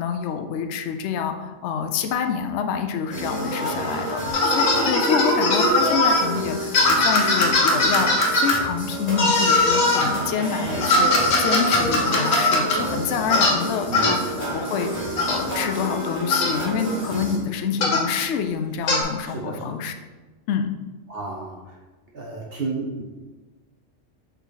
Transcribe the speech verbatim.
能有维持这样，呃七八年了吧，一直都是这样维持下来的。所以对，所以我感觉他现在可能也不算是我要非常拼命，或者是很艰难的去坚持的一件事，就很自然而然的他不会呃吃多少东西，因为可能你的身体能适应这样的一种生活方式。嗯。啊，呃，听